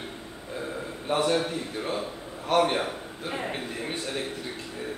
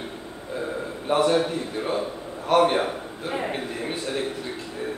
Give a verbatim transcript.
E, lazer değildir o. Havyadır, evet. Bildiğimiz elektrik